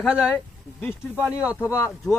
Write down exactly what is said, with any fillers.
দেখা যায় বৃষ্টির পানি অথবা